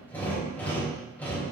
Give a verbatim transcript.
(no speech)